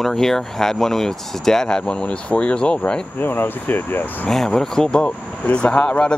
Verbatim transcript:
Owner here had one when he was, his dad had one when he was four years old, right? Yeah, when I was a kid, yes. Man, what a cool boat. It is it's the hot rod of